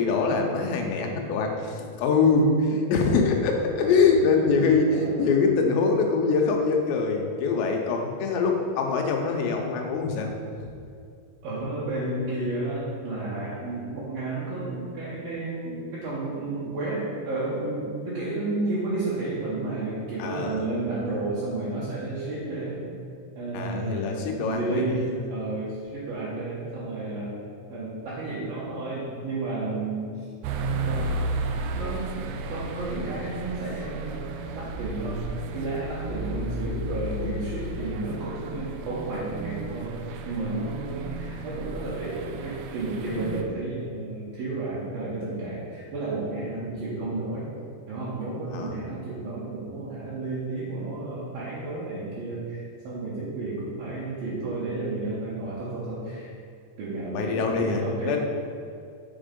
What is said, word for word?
Đó là bán hàng này ăn hết đồ ăn. Ừ. Nên nhiều khi nhiều cái tình huống nó cũng dở khóc dở cười kiểu vậy. Còn cái lúc ông ở trong đó thì ông ăn uống sao? Ở bên kia là một ngày nó có một cái cái cái trong web, ờ, nó kiểu như mấy cái siêu thị mình mà kiểu mình À, lên đặt rồi xong rồi nó sẽ ship đến. Ờ, à thì là ship đồ ăn này delivery, kia. ờ, ship đồ ăn đến xong rồi ờ, mình đặt cái gì của nó thôi, nhưng mà ờ, nó có có những cái nó sẽ đắt tiền hơn, giá đắt tiền hơn một xíu, rồi tiền ship thì nó cũng có vài chục ngàn thôi, nhưng mà nó nó cũng có thể kiểu kiểu là mình thấy ừ, thiếu rác là cái tình trạng, với lại một ngày nó cũng chịu không nổi, hiểu không, chỗ đó một ngày Ờ. nó chịu không nổi, mình cũng có thể lên tiếng của nó phản đối này kia, xong rồi chính quyền cũng phải chịu thôi, để cho người dân đang gọi thôi thôi thôi, đường nào Bay đi đi đâu đi à? Ok. Đến